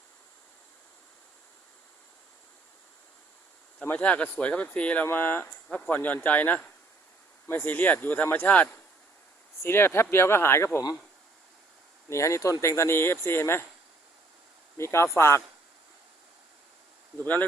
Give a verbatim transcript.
ธรรมชาติก็สวยครับพี่เรามาพักผ่อนหย่อนใจนะไม่ซีเรียสอยู่ธรรมชาติซีเรียสแป๊บเดียวก็หายครับผมนี่ฮะนี่ต้นเต็งตานีเอฟซีเห็นไหมมีกาฝากอยู่บนนั้น